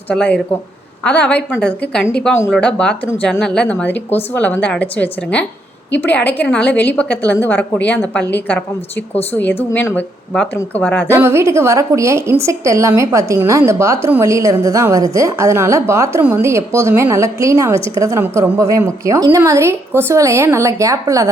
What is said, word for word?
சுத்தலாம் இருக்கும். அதை அவாய்ட் பண்ணுறதுக்கு கண்டிப்பாக உங்களோட பாத்ரூம் ஜன்னலில் இந்த மாதிரி கொசுவலை வந்து அடைச்சி வச்சுருங்க. இப்படி அடைக்கிறனால வெளிப்பக்கத்துலேருந்து வரக்கூடிய அந்த பள்ளி, கரப்பாம்பூச்சி, கொசு எதுவுமே நம்ம பாத்ரூமுக்கு வராது. நம்ம வீட்டுக்கு வரக்கூடிய இன்செக்ட் எல்லாமே பார்த்திங்கன்னா இந்த பாத்ரூம் வழியிலேருந்து தான் வருது. அதனால் பாத்ரூம் வந்து எப்போதுமே நல்லா க்ளீனாக வச்சுக்கிறது நமக்கு ரொம்பவே முக்கியம். இந்த மாதிரி கொசுவலையை நல்லா கேப் இல்லாத